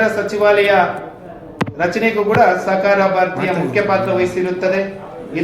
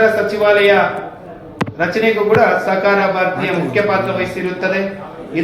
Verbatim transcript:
ಸಚಿವಾಲಯ ರಚನೆಗೂ ಕೂಡ ಸಹಕಾರ ಭಾರತೀಯ ಮುಖ್ಯ ಪಾತ್ರ ವಹಿಸಿರುತ್ತದೆ.